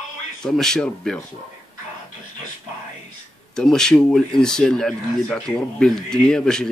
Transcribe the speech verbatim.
فماشي ربي اخويا، تا ماشي هو الانسان العبد اللي بعثه ربي للدنيا باش